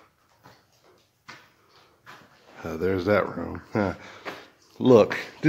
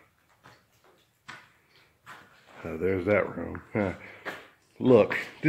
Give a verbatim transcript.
Uh, there's that room. Uh, look.